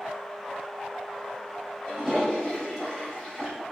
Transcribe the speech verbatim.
(no speech)